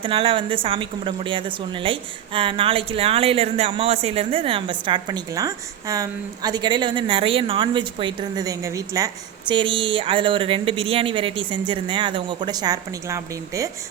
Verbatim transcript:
அதனால் வந்து சாமி கும்பிட முடியாத சூழ்நிலை. நாளைக்கு நாளையிலேருந்து அமாவாசையிலேருந்து நம்ம ஸ்டார்ட் பண்ணிக்கலாம். அதுக்கிடையில் வந்து நிறைய நான்வெஜ் போயிட்டு இருந்தது எங்கள் வீட்டில். சரி, அதில் ஒரு ரெண்டு பிரியாணி வெரைட்டி செஞ்சுருந்தேன், அதை உங்கள் கூட ஷேர் பண்ணிக்கலாம் அப்படின்ட்டு.